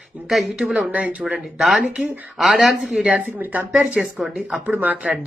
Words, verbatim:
ఇంకా యూట్యూబ్ లో ఉన్నాయని చూడండి. దానికి ఆ డాన్స్ కి ఈ డాన్స్ కి మీరు కంపేర్ చేసుకోండి, అప్పుడు మాట్లాడండి.